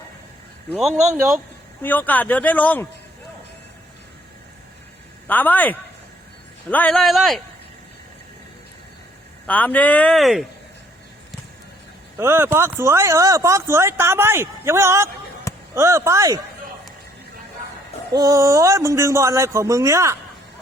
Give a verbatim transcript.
ลงลงเดี๋ยวมีโอกาสเดี๋ยวได้ลงตามไปไล่ไล่ไล่ตามดิเออปอกสวยเออปอกสวยตามไปยังไม่ออกเออไปโอ้ยมึงดึงบอลอะไรของมึงเนี้ย